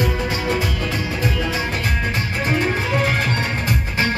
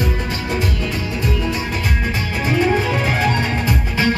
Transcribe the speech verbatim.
(no speech)